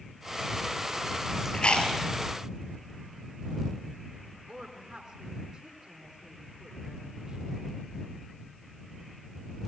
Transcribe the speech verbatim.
Or perhaps the protector has been put in a